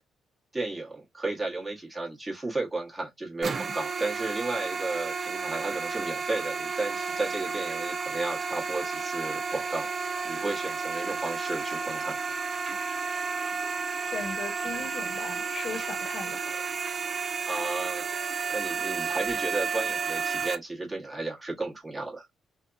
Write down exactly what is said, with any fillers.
电影可以在流媒体上你去付费观看，就是没有广告。但是另外一个平台它可能是免费的，但是在这个电影里可能要插播几次广告，你会选择哪种方式去观看？选择第一种吧，是我想看的。啊、呃，那你你还是觉得观影的体验其实对你来讲是更重要的？